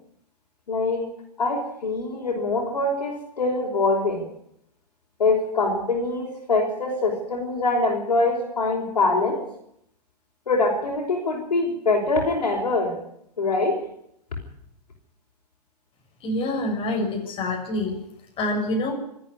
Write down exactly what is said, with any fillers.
Like, I feel remote work is still evolving. If companies fix the systems and employees find balance, productivity could be better than ever, right? Yeah, right, exactly. And you know,